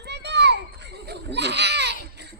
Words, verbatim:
Black.